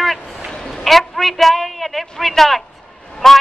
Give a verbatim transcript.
Every day and every night.